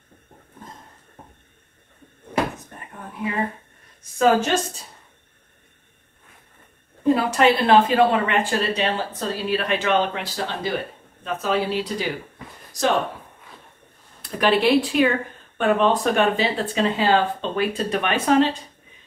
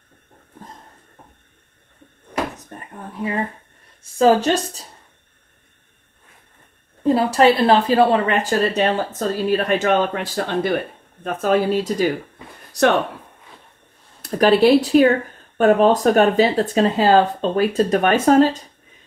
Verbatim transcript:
Put this back on here. So just, you know, tight enough. You don't want to ratchet it down so that you need a hydraulic wrench to undo it. That's all you need to do. So I've got a gauge here, but I've also got a vent that's going to have a weighted device on it.